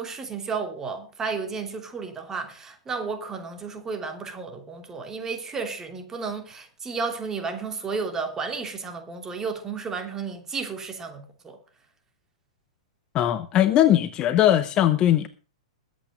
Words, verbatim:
事情需要我发邮件去处理的话，那我可能就是会完不成我的工作，因为确实你不能既要求你完成所有的管理事项的工作，又同时完成你技术事项的工作。嗯，哎，那你觉得像对你